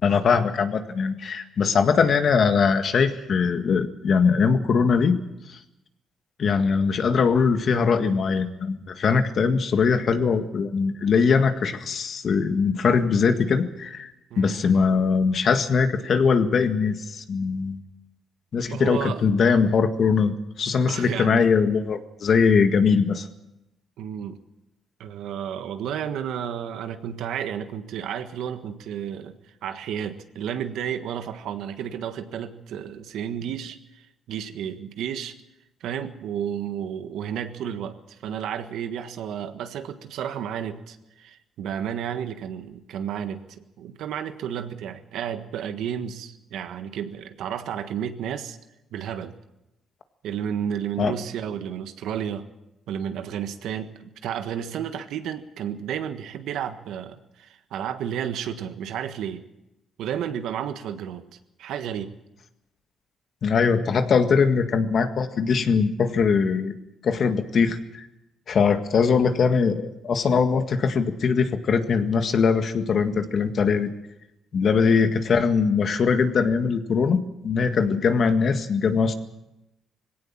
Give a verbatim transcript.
انا فاهمك عامه يعني. بس عامه يعني انا شايف آه، يعني ايام الكورونا دي، يعني انا مش قادر اقول فيها راي معين. فعلا كانت ايام اسطوريه حلوه يعني ليا انا كشخص منفرد بذاتي كده. مم. بس ما مش حاسس ان هي كانت حلوه لباقي الناس. ناس ما كتير قوي كانت هو متضايقه من حوار الكورونا، خصوصا الناس الاجتماعيه يعني. اللي هو زي جميل مثلا. مم. آه والله يعني انا انا كنت عارف، يعني كنت عارف اللي هو انا كنت آه، على الحياد، لا متضايق ولا فرحان. انا كده كده واخد ثلاث سنين جيش. جيش ايه جيش، فاهم؟ و- وهناك طول الوقت، فانا لا عارف ايه بيحصل. بس انا كنت بصراحه معاند بامانه، يعني اللي كان كان معاند كان معاند اللاب بتاعي قاعد بقى جيمز. يعني كده اتعرفت على كميه ناس بالهبل، اللي من اللي من اه، روسيا، واللي من استراليا، واللي من افغانستان. بتاع افغانستان ده تحديدا كان دايما بيحب يلعب آه، العاب اللي هي الشوتر، مش عارف ليه. ودايما بيبقى معاه متفجرات، حاجه غريبه. ايوه، انت حتى قلت لي ان كان معاك واحد في الجيش من كفر كفر البطيخ. فكنت عايز اقول لك يعني، اصلا اول ما قلت كفر البطيخ دي فكرتني بنفس اللعبه الشوتر اللي انت اتكلمت عليها دي. اللعبه دي كانت فعلا مشهوره جدا ايام الكورونا، ان هي كانت بتجمع الناس، بتجمع